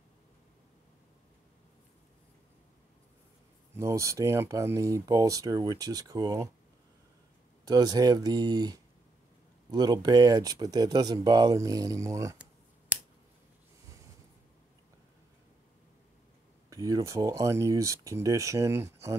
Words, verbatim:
No stamp on the bolster, which is cool. Does have the little badge, but that doesn't bother me anymore. Beautiful unused condition.